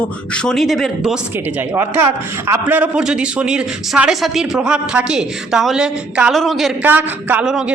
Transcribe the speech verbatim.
শনিদেবের দোষ কেটে যায়। অর্থাৎ আপনার ওপর যদি শনির সাড়ে সাতির প্রভাব থাকে তাহলে কালো রঙের কাক, কালো রঙের